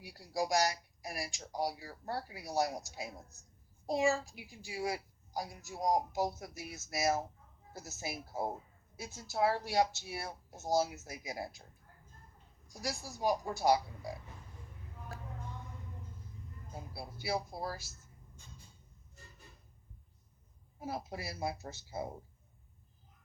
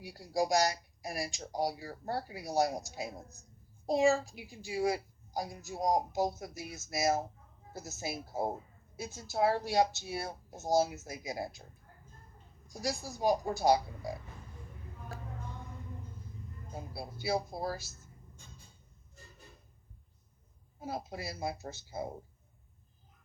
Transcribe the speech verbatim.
you can go back and enter all your marketing allowance payments. Or you can do it, I'm going to do all both of these now for the same code. It's entirely up to you as long as they get entered. So this is what we're talking about. I'm going to go to Field Force. And I'll put in my first code.